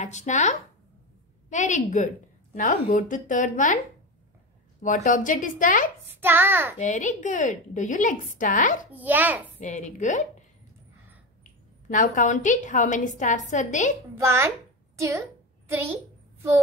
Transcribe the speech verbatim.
Achna? Very good. Now go to third one. What object is that? Star. Very good. Do you like star? Yes. Very good. Now count it. How many stars are there? One, two, three,